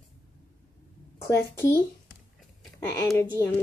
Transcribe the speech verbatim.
Klefki, my energy. I'm